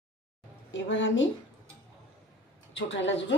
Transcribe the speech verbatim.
এবার আমি ছোট এলাচ গুঁড়ো